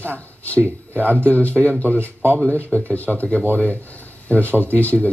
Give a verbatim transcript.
Ah. Sí, antes es feien tots els pobles, perquè això té que veure en els solsticis de